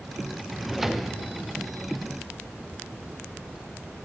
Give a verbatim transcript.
(no speech)